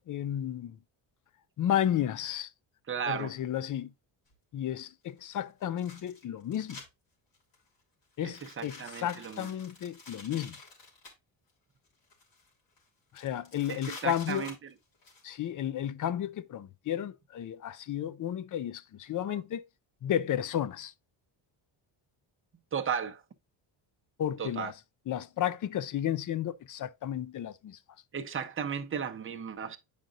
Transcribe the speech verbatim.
eh, mañas, claro, por decirlo así. Y es exactamente lo mismo. Es exactamente, exactamente lo, mismo. lo mismo. O sea, el, el cambio, sí, el, el cambio que prometieron eh, ha sido única y exclusivamente de personas. Total. Porque Total. Las, las prácticas siguen siendo exactamente las mismas. Exactamente las mismas.